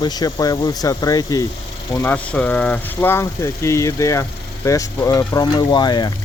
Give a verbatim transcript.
Ще з'явився третій у нас шланг, який йде, теж промиває.